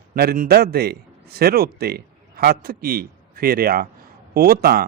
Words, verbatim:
ਨਰਿੰਦਰ ਦੇ ਸਿਰ ਉੱਤੇ ਹੱਥ ਕੀ ਫੇਰਿਆ, ਉਹ ਤਾਂ